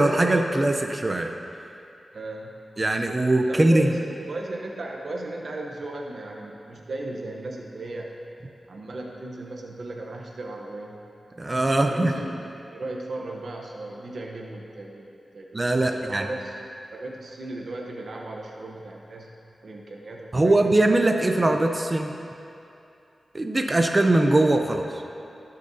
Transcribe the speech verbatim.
الحاجه الكلاسيك شويه آه. يعني وكاره. كويس ان انت كويس ان انت عارف ذوقك، ما يعني مش دايما زي الناس اللي هي عماله بتنزل مثلا تقول لك انا رايح اشتري عربيه، اه يروح يتفرج بقى على الصور دي تعجبه التاني. لا لا يعني العربيات الصيني دلوقتي بيلعبوا على الشعور بتاع الناس والامكانيات. هو بيعمل لك ايه في العربيات الصيني؟ يديك اشكال من جوه وخلاص.